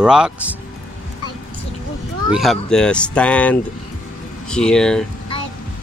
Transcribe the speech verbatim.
rocks. We have the stand here.